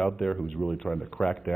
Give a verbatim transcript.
out there who's really trying to crack down